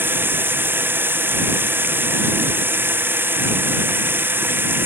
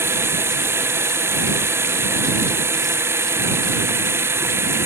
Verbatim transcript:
(no speech)